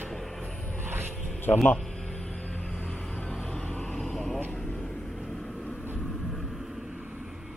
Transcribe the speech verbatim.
Sama.